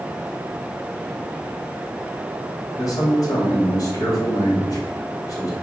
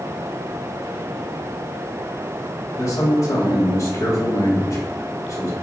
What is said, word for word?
Guess I will tell him in this careful language. So